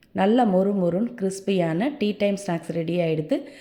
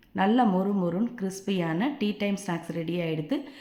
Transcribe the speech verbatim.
நல்ல மொறு மொறுன்னு கிறிஸ்பியான டீ டைம் ஸ்நாக்ஸ் ரெடி ஆகிடுது.